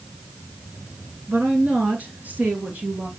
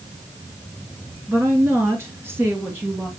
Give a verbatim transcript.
But I'm not. Say what you want